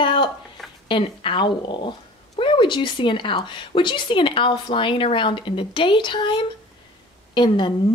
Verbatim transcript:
About an owl. Where would you see an owl? Would you see an owl flying around in the daytime? In the